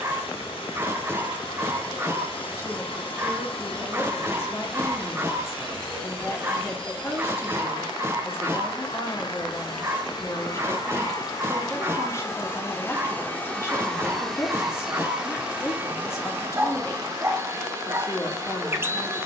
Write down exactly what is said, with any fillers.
She will conclude the amendments by ending announcements, and what I had proposed to do was the Government Honorable uh, Mary Quigley. Well, every time she goes on afterwards, I should have her forbidden stuff, not Quigley's opportunity. I threw a phone in her